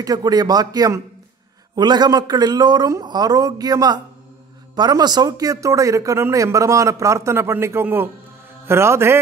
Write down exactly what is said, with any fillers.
இருக்கக்கூடிய பாக்கியம் உலக மக்கள் எல்லோரும் ஆரோக்கியமா பரம சௌக்கியத்தோட இருக்கணும்னு எம்பெருமான பிரார்த்தனை பண்ணிக்கோங்க. ராதே.